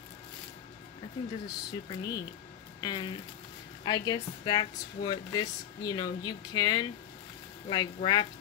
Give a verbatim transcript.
I think this is super neat. And I guess that's what this, you know, you can like wrap